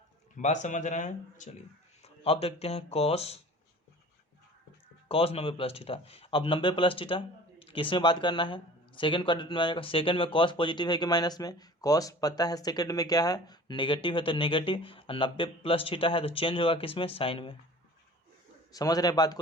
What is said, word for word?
बात समझ रहे हैं। चलिए अब देखते हैं कॉस कॉस नब्बे प्लस थीटा। अब नब्बे प्लस थीटा किस में बात करना है, सेकंड क्वाड्रेंट में आएगा। सेकंड में कॉस पॉजिटिव है कि माइनस में, कॉस पता है सेकंड में क्या है नेगेटिव है तो नेगेटिव, और नब्बे प्लस थीटा है तो चेंज होगा किस में साइन में। समझ रहे हैं बात को।